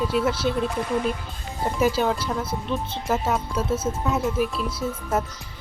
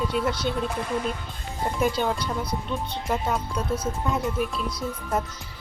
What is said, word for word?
त्याची जर शेगडी पेटवली तर त्याच्यावर छान असं दूधसुद्धा तापतं, तसेच भाज्या देखील शिजतात.